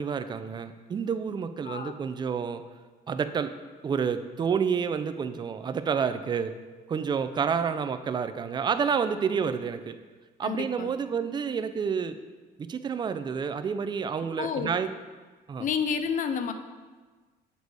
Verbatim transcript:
வா இருக்காங்க. இந்த ஊர் மக்கள் வந்து கொஞ்சம் அதட்டல். ஒரு தோணியே வந்து கொஞ்சம் அதட்டலா இருக்கு. கொஞ்சம் கராரான மக்களா இருக்காங்க. அதெல்லாம் வந்து தெரிய வருது எனக்கு. கண்டிப்பா. அப்டின்னும்போது வந்து எனக்கு விசித்திரமா இருந்தது. அதே மாரி அவங்கள ஓ! நான் ஆ. நீங்க இருந்த அந்த ம